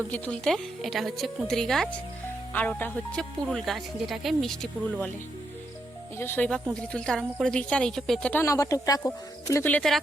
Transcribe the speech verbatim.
সবজি তুলতে। এটা হচ্ছে কুঁদরি গাছ আর ওটা হচ্ছে পুরুল গাছ, যেটাকে মিষ্টি পুরুল বলে। এই যে শৈবা কুঁদরি তুলতে আরম্ভ করে দিয়েছে। আর এই যে পেতেটা না আবার টুক রাখো, তুলে তুলেতে রাখো।